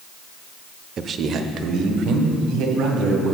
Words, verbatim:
If she had to leave him, he had rather it